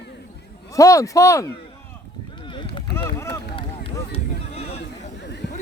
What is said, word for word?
선! 선!